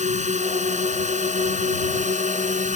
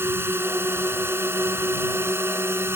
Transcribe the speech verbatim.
(no speech)